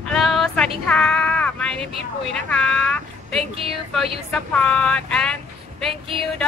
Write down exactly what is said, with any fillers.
Hello สวัสดีค่ะ My name is ปุยนะคะ Thank you for your support and thank you